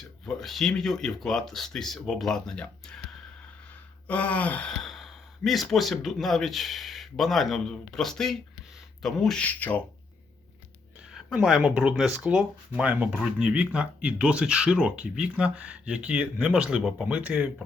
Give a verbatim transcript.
в хімію і вкластись в обладнання. Мій спосіб навіть банально простий, тому що ми маємо брудне скло, маємо брудні вікна і досить широкі вікна, які неможливо помити